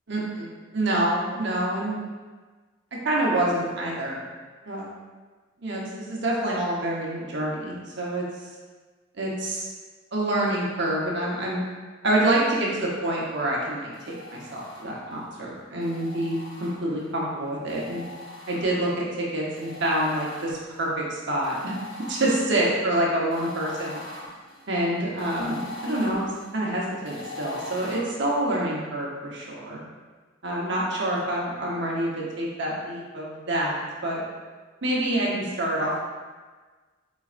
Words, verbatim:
Mm-mm. No, no, and I kinda wasn't either. Uh, you know, it's this is definitely all a very new journey, so it's it's a learning curve, and I'm I'm I would like to get to the point where I can, like, take myself to that concert and be completely comfortable with it, and I did look at tickets and found, like, this perfect spot to sit for, like, a one person, and, um, I don't know, I was kinda hesitant still, so it's still a learning curve for sure. I'm not sure if I'm I'm ready to take that leap of that, but maybe I can start off